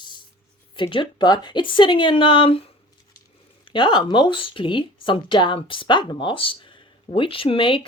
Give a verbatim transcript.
fidget, but it's sitting in, um, yeah, mostly some damp sphagnum moss, which makes